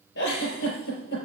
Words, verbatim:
(no speech)